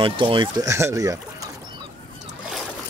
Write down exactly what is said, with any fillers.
I dived it earlier.